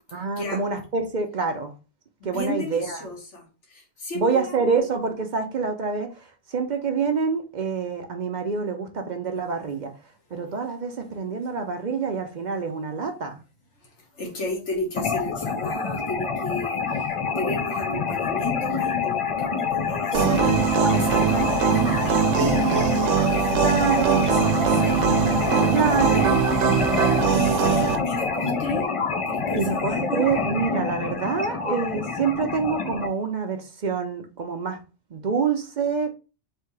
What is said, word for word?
Ah, como una especie, claro. Qué buena bien idea. deliciosa. Voy a Siempre hacer hago, eso porque sabes que la otra vez, siempre que vienen, eh, a mi marido le gusta prender la parrilla, pero todas las veces prendiendo la parrilla y al final es una lata. es que ahí tenéis que hacer ensaladas, tenéis que tener más acompañamientos ahí, porque una ensalada y de postre, ¿qué Y de pensaba algo? postre, mira, la verdad, eh, siempre tengo como una versión como más dulce,